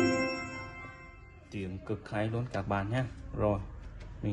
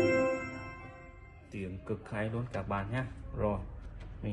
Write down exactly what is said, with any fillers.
tiếng cực hay luôn các bạn nhé. Rồi